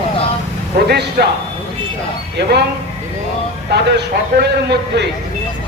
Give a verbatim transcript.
প্রতিষ্ঠা এবং তাদের সকলের মধ্যে